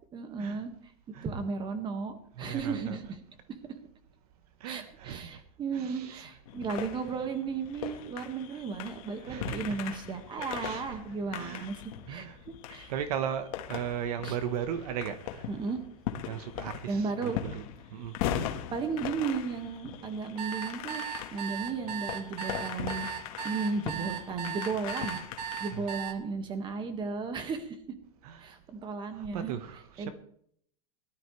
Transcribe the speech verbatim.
Heeh, itu Amerono. Ya. Lagi ngobrolin ini luar negeri banget, balik lagi ke Indonesia. Ah, gimana sih? Tapi kalau uh, yang baru-baru ada gak? Mm-hmm. Yang suka artis? Yang baru? Mm-hmm. Paling gini yang agak mendingan tuh ngambilnya yang dari jebolan hmm, jebolan, jebolan jebolan Indonesian Idol. Pentolannya. Apa tuh? Siap.